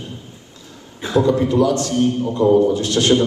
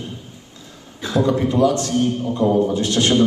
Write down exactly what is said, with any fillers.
Po kapitulacji około dwadzieścia siedem